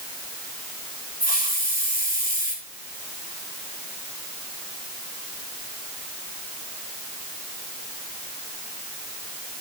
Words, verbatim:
(no speech)